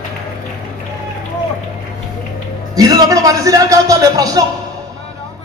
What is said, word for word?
ഇത് നമ്മൾ മനസ്സിലാക്കാത്തല്ലേ പ്രശ്നം.